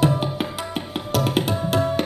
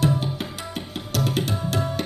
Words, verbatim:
(no speech)